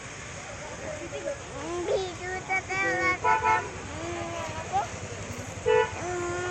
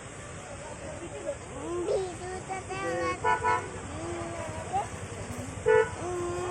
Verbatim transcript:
ভিডিওটা